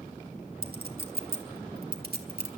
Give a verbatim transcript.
(no speech)